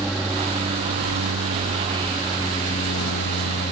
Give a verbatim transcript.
(no speech)